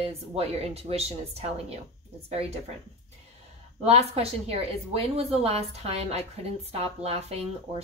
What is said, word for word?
is what your intuition is telling you. It's very different. The last question here is, when was the last time I couldn't stop laughing or